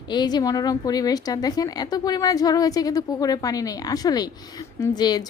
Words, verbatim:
এই যে মনোরম পরিবেশটা দেখেন, এত পরিমাণে ঝড় হয়েছে কিন্তু পুকুরে পানি নেই। আসলেই যে